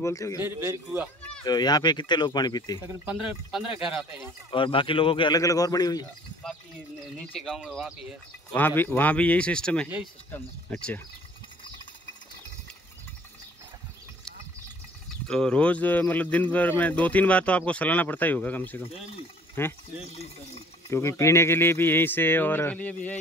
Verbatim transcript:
बोलते हो क्या? तो यहाँ पे कितने लोग पानी पीते हैं? पंद्रह पंद्रह घर आते हैं। और बाकी लोगों के अलग अलग और बनी हुई है? बाकी नीचे गांव में वहाँ भी है। वहाँ भी वहाँ भी यही सिस्टम है? यही सिस्टम है। अच्छा, तो रोज मतलब दिन भर में दो तीन बार तो आपको सलाना पड़ता ही होगा कम से कम, हैं? क्योंकि पीने के लिए भी यहीं से और